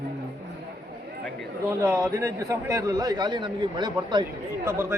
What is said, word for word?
ಒಂದು ಹದಿನೈದು ದಿವಸ ಮಳೆ ಇರಲಿಲ್ಲ, ಈಗ ಅಲ್ಲಿ ನಮಗೆ ಮಳೆ ಬರ್ತಾ ಇತ್ತು, ಸುತ್ತ ಬರ್ತಾ